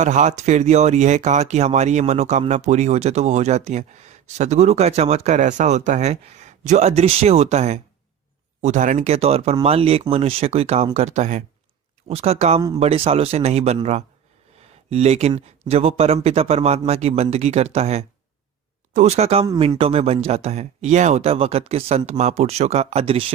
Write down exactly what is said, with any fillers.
और हाथ फेर दिया और यह कहा कि हमारी ये मनोकामना पूरी हो जाए तो वो हो जाती है। सदगुरु का चमत्कार ऐसा होता है जो अदृश्य होता है। उदाहरण के तौर पर मान लिया एक मनुष्य कोई काम करता है, उसका काम बड़े सालों से नहीं बन रहा, लेकिन जब वो परमपिता परमात्मा की बंदगी करता है तो उसका काम मिनटों में बन जाता है। यह होता है वक़्त के संत महापुरुषों का अदृश्य